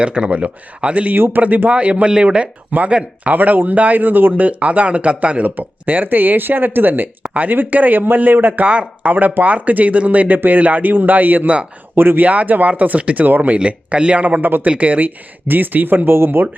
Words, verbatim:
ചേർക്കണമല്ലോ. അതിൽ യു പ്രതിഭ M L എയുടെ മകൻ അവിടെ ഉണ്ടായിരുന്നത് കൊണ്ട് അതാണ് കത്താൻ എളുപ്പം. നേരത്തെ ഏഷ്യാനെറ്റ് തന്നെ അരുവിക്കര എം എൽ എയുടെ കാർ അവിടെ പാർക്ക് ചെയ്തിരുന്നതിൻ്റെ പേരിൽ അടിയുണ്ടായി എന്ന ഒരു വ്യാജ വാർത്ത സൃഷ്ടിച്ചത് ഓർമ്മയില്ലേ? കല്യാണ മണ്ഡപത്തിൽ കയറി ജി സ്റ്റീഫൻ പോകുമ്പോൾ